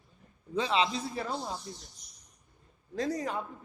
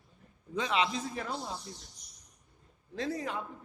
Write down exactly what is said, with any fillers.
आप ही से कह रहा हूँ, आप ही से। नहीं नहीं आप